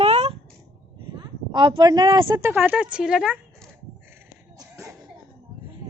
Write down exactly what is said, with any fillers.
অপর্ণার আসর তো কথা ছিল না।